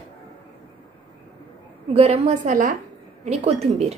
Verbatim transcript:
गरम मसाला आणि कोथिंबीर.